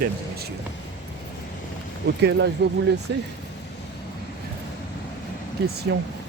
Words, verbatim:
mesdames et messieurs. Ok, là je vais vous laisser. Question